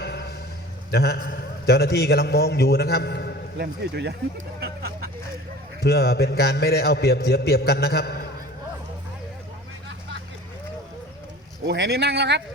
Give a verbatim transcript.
นะฮะเจ้าหน้าที่กำลังมองอยู่นะครับเล่มพี่จุยันเพื่อเป็นการไม่ได้เอาเปรียบเสียเปรียบกันนะครับโอ้เห็นนี่นั่งแล้วครับ